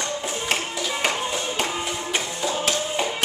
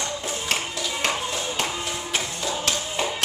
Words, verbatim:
(no speech)